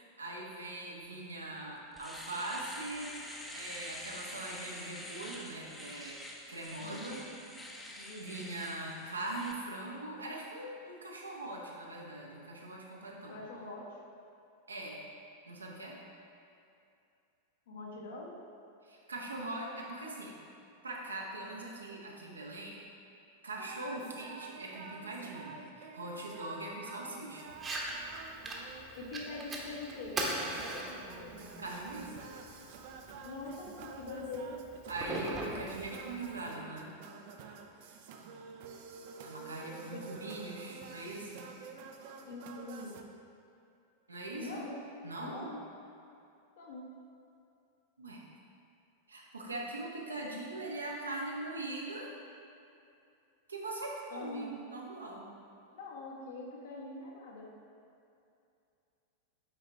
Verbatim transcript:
Aí vem, vinha alface, é, aquela saladinha de repolho, né? É, cremosa. Vinha carne, frango. Era tipo um cachorrote, na verdade. Um cachorrote Um completão. cachorro hot, É. Não sabe o que é? um hot dog. Cachorrote. É porque assim, pra cá, pelo menos aqui, aqui em Belém, cachorro quente é com picadinho. Hot dog é com salsicha. E picadinho tem o quê? Carne moída. Nossa, que doideira. Aí é bem misturado, né? Aí é muito milho, não é isso? Hum, Não é isso? não, Não? não, não. Ué. Porque aqui o picadinho, ele é a carne moída que você come, Aham. normal. Não, aqui picadinho não é nada.